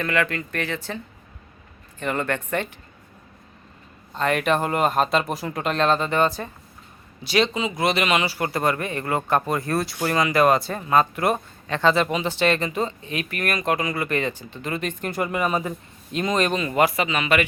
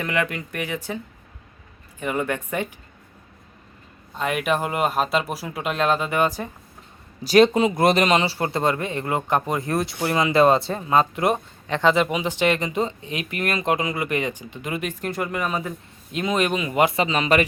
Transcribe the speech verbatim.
Similar print পেয়ে যাচ্ছেন। এটা হলো ব্যাক সাইড, আর এটা হলো হাতার পোষণ টোটালি আলাদা দেওয়া আছে, যে কোনো গ্রোথের মানুষ পরতে পারবে। এগুলো কাপড় হিউজ পরিমাণ দেওয়া আছে, মাত্র এক হাজার পঞ্চাশ টাকায় কিন্তু এই প্রিমিয়াম কটনগুলো পেয়ে যাচ্ছেন। তো দ্রুত স্ক্রিনশট মেরে আমাদের ইমো এবং হোয়াটসঅ্যাপ নাম্বারে